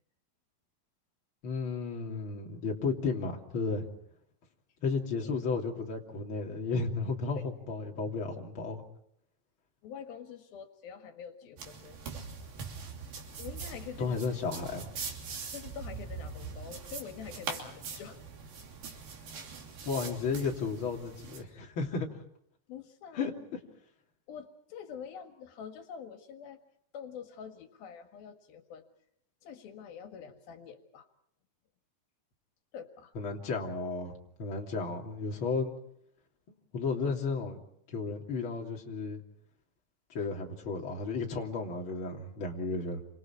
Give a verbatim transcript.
嗯，也不一定嘛，对不对？而且结束之后我就不在国内了，也拿不到红包，也包不了红包。我外公是说，只要还没有结婚的小孩，我应该还可以再拿都还算小孩哦。就是都还可以再拿红包，所以我应该还可以再拿很久。哇，你直接一个诅咒自己耶。不是啊，我再怎么样好，就算我现在动作超级快，然后要结婚，最起码也要个两三年吧，对吧？很难讲哦，很难讲哦。有时候我如果认识那种有人遇到就是觉得还不错，然后他就一个冲动，然后就这样两个月就